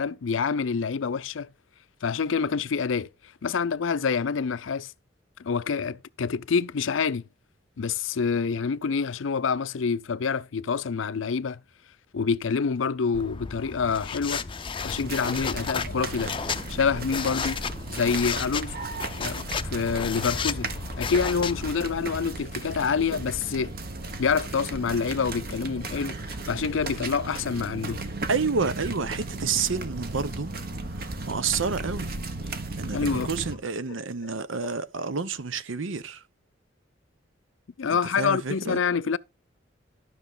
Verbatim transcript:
بيعامل اللعيبه وحشه، فعشان كده ما كانش فيه اداء. مثلا عندك واحد زي عماد النحاس، هو ك- كتكتيك مش عالي، بس آه، يعني ممكن ايه عشان هو بقى مصري فبيعرف يتواصل مع اللعيبه وبيكلمهم برضو بطريقه حلوه، عشان كده عاملين الاداء الخرافي ده. شبه مين برضو؟ زي الونسو في ليفركوزن. اكيد يعني هو مش مدرب عنه عنده تكتيكات عاليه، بس بيعرف يتواصل مع اللعيبه وبيتكلمهم حلو، فعشان كده بيطلعوا احسن ما عنده. ايوه ايوه، حته السن برضو مؤثره قوي. ان ايوه. ليفركوزن ان ان آه، الونسو مش كبير. اه، انت حاجه فاهم و40 سنه الفكره؟ يعني في